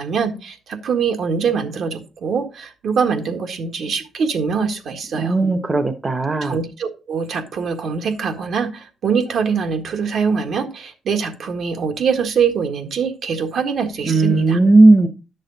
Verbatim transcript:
하면 작품이 언제 만들어졌고 누가 만든 것인지 쉽게 증명할 수가 있어요. 음, 그러겠다. 정기적으로 작품을 검색하거나 모니터링하는 툴을 사용하면 내 작품이 어디에서 쓰이고 있는지 계속 확인할 수 있습니다. 음.